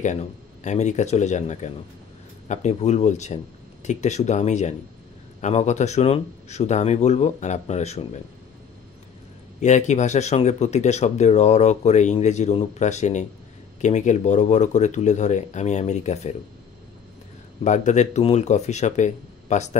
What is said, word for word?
কেন আমেরিকা চলে যান না কেন? আপনি ভুল বলছেন, ঠিকটা শুধু আমি জানি। আমার কথা শুনুন, শুধু আমি বলবো আর আপনারা শুনবেন। ইরাকি ভাষার সঙ্গে প্রতিটা শব্দে র র করে ইংরেজির অনুপ্রাস এনে কেমিক্যাল বড় বড় করে তুলে ধরে আমি আমেরিকা ফেরো। বাগদাদের তুমুল কফি শপে পাস্তা